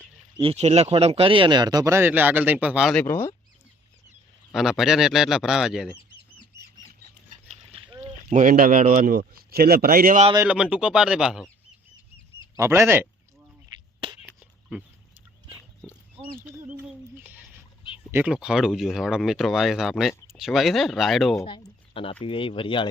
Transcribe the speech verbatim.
એ છેલ્લા ખોડામાં કરી અને અડધો ભરાય એટલે આગળ તઈ પાસ વાળ દે પ્રો આના ભર્યા ને એટલે એટલા ભરાવા જાય હું એંડા વેડવાનું છેલ્લે ભરાઈ રહેવા આવે એટલે મને ટૂંકો પાડ દે પાછો આપણે તે એકલો ખડ ઉજ્યો છે મિત્રો વાય છે આપણે શું વાય છે રાયડો અને આપી વરિયાળી